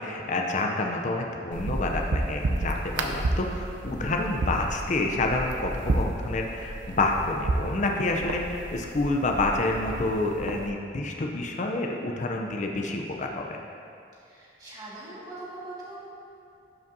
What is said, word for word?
অ্যা জানতাম না। তো অনেক ধন্যবাদ আপনাকে জানতে পারলাম। তো উদাহরণ বাছতে সাধারণ কথোপকথনের বাক্য নেব নাকি আসলে স্কুল বা বাজারের মতো অ্যা নির্দিষ্ট বিষয়ের উদাহরণ দিলে বেশি উপকার হবে? সাধারণ কথোপকথন